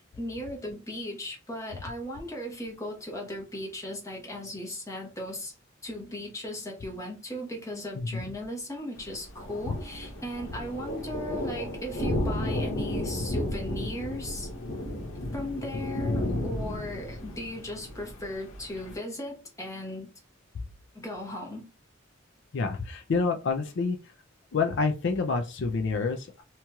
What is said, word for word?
near the beach, but I wonder if you go to other beaches, like as you said, those two beaches that you went to because of journalism, which is cool. And I wonder like if you buy any souvenirs from there, or do you just prefer to visit and go home? Yeah. You know, honestly, when I think about souvenirs,